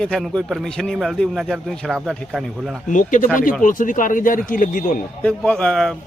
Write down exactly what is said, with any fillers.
ਤੁਹਾਨੂੰ ਕੋਈ ਪਰਮਿਸ਼ਨ ਨਹੀਂ ਮਿਲਦੀ ਉਹਨਾਂ ਚਿਰ ਤੁਸੀਂ ਸ਼ਰਾਬ ਦਾ ਠੇਕਾ ਨਹੀਂ ਖੋਲਣਾ। ਮੌਕੇ ਤੇ ਪਹੁੰਚੀ ਪੁਲਿਸ ਦੀ ਕਾਰਗੁਜ਼ਾਰੀ ਕੀ ਲੱਗੀ ਤੁਹਾਨੂੰ? ਤੇ